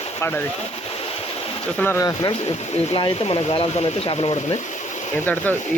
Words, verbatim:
పడ్డది. చూస్తున్నారు కదా ఫ్రెండ్స్, ఇట్లా అయితే మన జాలాలతో అయితే చేపలు పడుతున్నాయి. ఇంతటితో